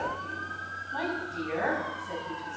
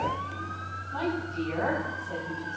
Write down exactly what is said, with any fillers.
My dear, said he to